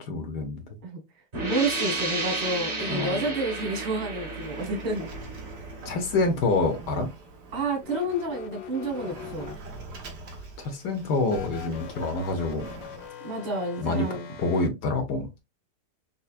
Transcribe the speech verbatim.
좀 모르겠는데. 모를 수 있어. 내가 저 되게 여자들이 되게 좋아하는 그거거든. 찰스 엔터 알아? 아 들어본 적은 있는데 본 적은 없어. 찰스 엔터 요즘 인기 많아가지고 맞아. 많이 보- 보고 있더라고.